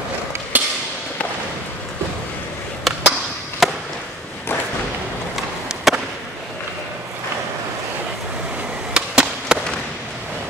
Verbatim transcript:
(no speech)